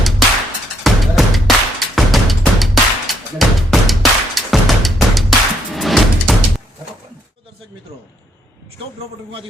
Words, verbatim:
દર્શક મિત્રો stop drop માંથી